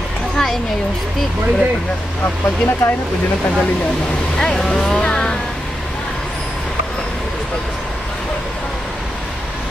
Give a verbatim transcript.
Nakain niya yung stick. Pwede. Ah, pag kinakain na, pwede nang tanggalin niya. Ay, oh.